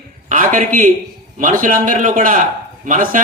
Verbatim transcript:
ఆఖరికి మనుషులందరిలో కూడా మనసా